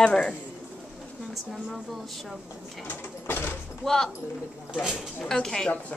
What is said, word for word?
Ever. Most memorable show. Okay. Well, okay.